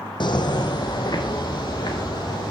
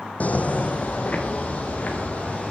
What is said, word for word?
(no speech)